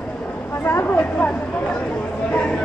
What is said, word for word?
Mas a água